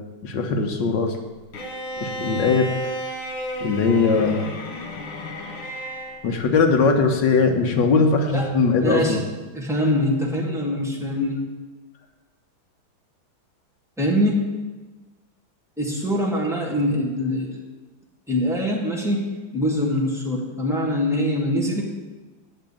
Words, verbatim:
مش فاكر السورة أصلا، مش الآية اللي هي مش فاكرها دلوقتي، بس هي مش موجودة في آخر سورة لا المائدة أصلا. ماشي، فهمني انت، فاهمني ولا مش فاهمني؟ فاهمني. السورة معناها ان ال- ال- الآية ماشي جزء من السورة، فمعنى ان هي نزلت